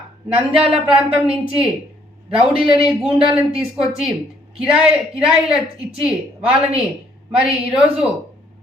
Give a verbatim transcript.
నంద్యాల ప్రాంతం నుంచి రౌడీలని గూండాలను తీసుకొచ్చి కిరాయి కిరాయిలు ఇచ్చి వాళ్ళని మరి ఈరోజు